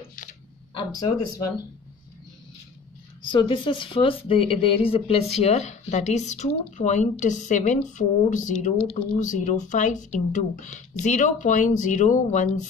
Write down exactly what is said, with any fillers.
Observe this one. So this is first, the, there is a plus here, that is two point seven four zero two zero five into zero point zero one